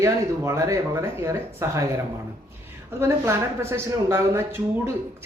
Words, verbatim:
ചെയ്യാൻ ഇത് വളരെ വളരെ ഏറെ സഹായകരമാണ്. അതുപോലെ പ്ലാനറ്ററി പ്രെസൻസിൽ ഉണ്ടാകുന്ന ചൂട്